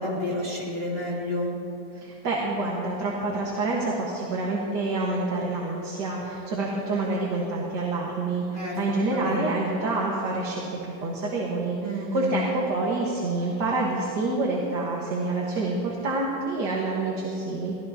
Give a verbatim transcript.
davvero scegliere meglio? Beh, guarda, troppa trasparenza può sicuramente aumentare l'ansia, soprattutto magari con tanti allarmi, ma in Ecco. generale aiuta a fare scelte più consapevoli. Col Mh-mh. tempo poi si impara a distinguere tra segnalazioni importanti e allarmi eccessivi.